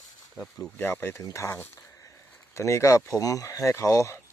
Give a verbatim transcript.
ก็ปลูกยาวไปถึงทางตอนนี้ก็ผมให้เขา